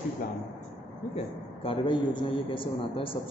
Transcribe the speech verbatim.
Plan है, ठीक है। कार्यवाही योजना ये कैसे बनाता है, सबसे